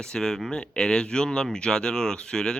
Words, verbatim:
sebebimi erozyonla mücadele olarak söyledim.